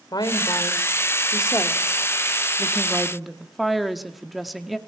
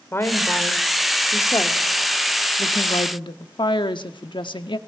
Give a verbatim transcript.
By and by, he said, looking right into the fire as if addressing it,